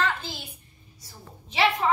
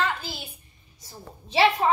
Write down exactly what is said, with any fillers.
Not least, so Jeff Hardy.